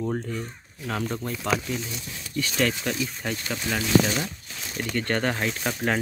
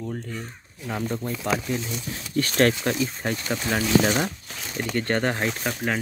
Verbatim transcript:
Gold है, नामडोकमाई purple है। इस टाइप का इस साइज का प्लांट मिलेगा। ये देखिए ज़्यादा हाइट का प्लांट